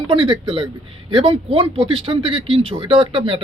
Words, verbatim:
Company দেখতে লাগবে এবং কোন প্রতিষ্ঠান থেকে কিনছো এটাও একটা ম্যাটার।